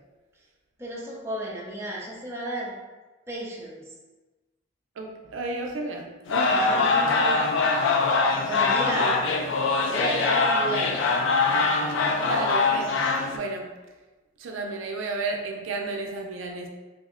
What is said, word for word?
Pero sos joven, amiga, ya se va a dar. Patience. Ay, ojalá. Bueno, yo también ahí voy a ver en qué ando en esas miranes